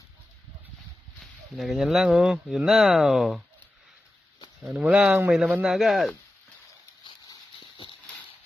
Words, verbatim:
Ganyan lang oh. Yun na oh. Ano mo lang, may laman na agad.